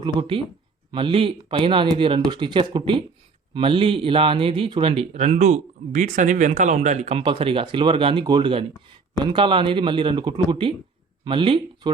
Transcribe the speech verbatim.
కుట్లు కుట్టి మళ్ళీ పైన అనేది రెండు స్టిచెస్ కుట్టి మళ్ళీ ఇలా అనేది చూడండి, రెండు బీట్స్ అనేవి వెనకాల ఉండాలి కంపల్సరీగా, సిల్వర్ కానీ గోల్డ్ కానీ. వెనకాల అనేది మళ్ళీ రెండు కుట్లు కుట్టి మళ్ళీ చూడండి